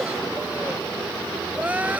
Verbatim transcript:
Wow.